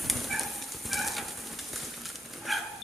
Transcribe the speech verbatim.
(no speech)